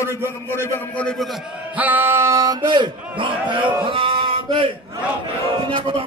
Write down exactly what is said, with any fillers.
Halambe, Halambe, Halambe,